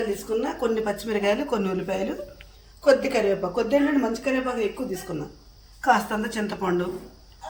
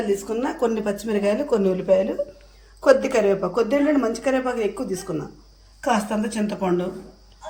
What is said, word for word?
తీసుకున్నా, కొన్ని పచ్చిమిరకాయలు, కొన్ని ఉల్లిపాయలు, కొద్ది కరివేపాకు, కొద్ది ఏంటంటే మంచి కరివేపాకు ఎక్కువ తీసుకున్నా, కాస్తంత చింతపండు,